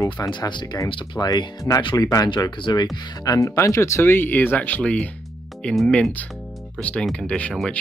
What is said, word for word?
all fantastic games to play. Naturally Banjo-Kazooie, and Banjo-Tooie is actually in mint pristine condition, which